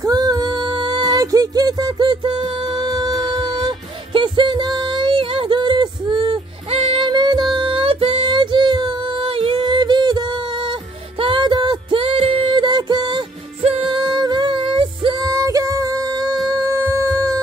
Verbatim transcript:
声聞きたくて消せないアドレス M のページを指でたどってるだけ